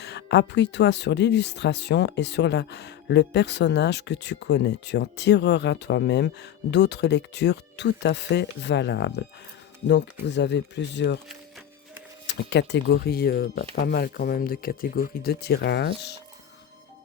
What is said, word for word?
Appuie-toi sur l'illustration et sur la- le personnage que tu connais. Tu en tireras toi-même d'autres lectures tout à fait valables. Donc, vous avez plusieurs catégories, euh, bah, pas mal quand même de catégories de tirage.